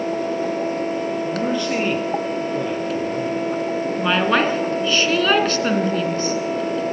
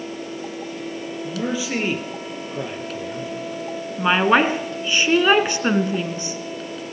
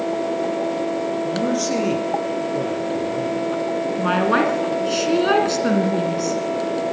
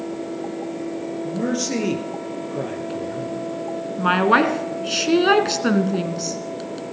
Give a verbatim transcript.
"Mercy!" cried Karen. "My wife, she likes them dreams."